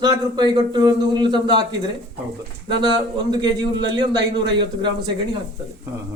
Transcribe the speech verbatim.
ನಾಲ್ಕು ರೂಪಾಯಿ ಕೊಟ್ಟು ಒಂದು ಹುಲ್ಲು ತಂದು ಹಾಕಿದ್ರೆ ನನ್ನ ಒಂದು ಕೆಜಿ ಹುಲ್ಲಲ್ಲಿ ಒಂದು ಐನೂರ ಐವತ್ತು ಗ್ರಾಮ್ ಸೆಗಣಿ ಹಾಕ್ತದೆ.